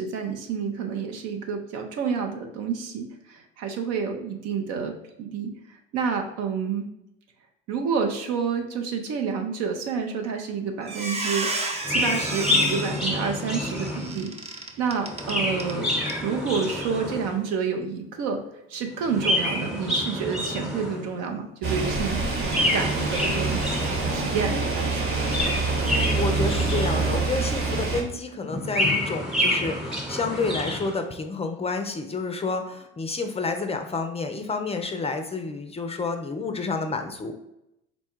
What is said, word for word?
在你心里可能也是一个比较重要的东西，还是会有一定的比例。那，嗯，如果说就是这两者虽然说它是一个百分之七八十以及百分之二三十的比例，那，呃，如果说这两者有一个是更重要的，你是觉得钱会更重要吗？就对于幸福感的这种体验来我觉得是这样的，我觉得幸福的根基可能在于一种就是相对来说的平衡关系，就是说你幸福来自两方面，一方面是来自于就是说你物质上的满足，